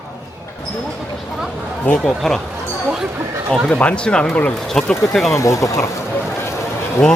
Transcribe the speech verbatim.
먹을 것도 팔아? 먹을 거 팔아. 먹을 거 팔아? 어 근데 많지는 않은 걸로 알고 있어. 저쪽 끝에 가면 먹을 거 팔아.